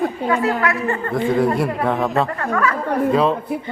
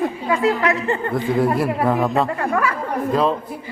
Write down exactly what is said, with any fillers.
จะสิไปจะสิได้ยินนะครับเนาะเดี๋ยว